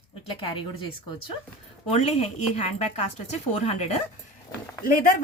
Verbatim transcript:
ఇట్లా క్యారీ కూడా చేసుకోవచ్చు. ఓన్లీ ఈ హ్యాండ్ బ్యాగ్ కాస్ట్ వచ్చి ఫోర్ హండ్రెడ్. లెదర్